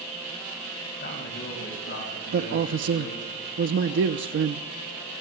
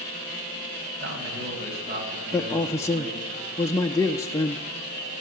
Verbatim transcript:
That officer was my dearest friend.